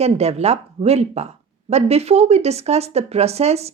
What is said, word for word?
can develop willpower. But before we discuss the process